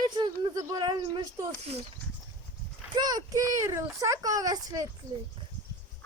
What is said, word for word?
Вічно забираємо точно. Що, Кирил, всякого світлик?